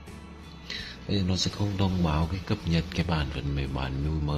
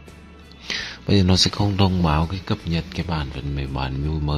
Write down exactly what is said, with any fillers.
Bây giờ nó sẽ không thông báo cái cập nhật cái bản phần mềm bản mới